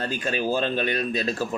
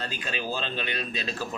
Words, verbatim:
நதிக்கரை ஓரங்களிலிருந்து எடுக்கப்படும்